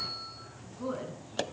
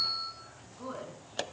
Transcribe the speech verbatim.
good.